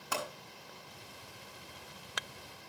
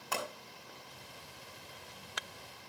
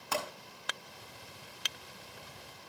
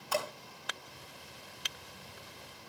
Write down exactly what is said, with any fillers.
(no speech)